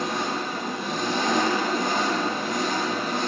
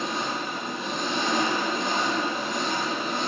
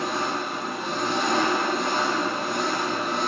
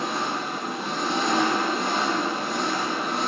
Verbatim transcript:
(no speech)